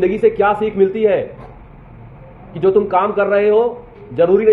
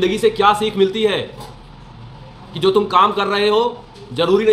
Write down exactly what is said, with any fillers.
जिंदगी से क्या सीख मिलती है कि जो तुम काम कर रहे हो जरूरी नहीं